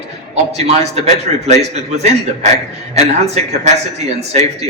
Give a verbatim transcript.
optimize the battery placement within the pack, enhancing capacity and safety